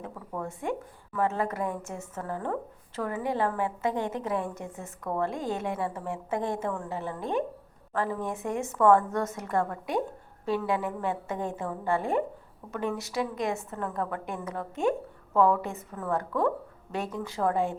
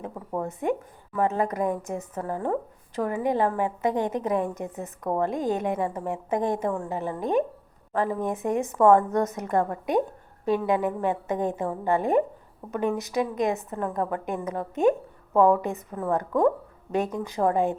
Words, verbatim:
ఇప్పుడు పోసి మరలా గ్రైండ్ చేస్తున్నాను. చూడండి ఇలా మెత్తగా అయితే గ్రైండ్ చేసేసుకోవాలి. ఏలైనంత మెత్తగా అయితే ఉండాలండి. మనం వేసేది స్పాంజ్ దోశలు కాబట్టి పిండి అనేది మెత్తగా అయితే ఉండాలి. ఇప్పుడు ఇన్స్టెంట్గా వేస్తున్నాం కాబట్టి ఇందులోకి పావు టీ స్పూన్ వరకు బేకింగ్ సోడా అయితే